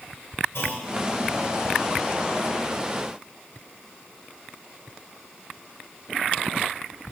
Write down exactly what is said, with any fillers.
(no speech)